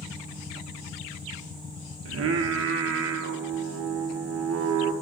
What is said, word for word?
(no speech)